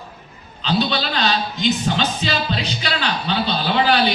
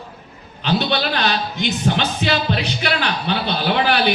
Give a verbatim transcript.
అందువలన ఈ సమస్య పరిష్కరణ మనకు అలవడాలి.